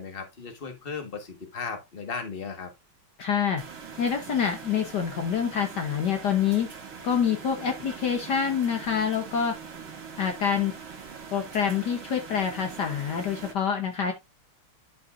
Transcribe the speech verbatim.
ไหมครับที่จะช่วยเพิ่มประสิทธิภาพในด้านนี้อะครับค่ะในลักษณะในส่วนของเรื่องภาษาเนี่ยตอนนี้ก็มีพวกแอปพลิเคชันนะคะแล้วก็อ่าการโปรแกรมที่ช่วยแปลภาษาโดยเฉพาะนะคะ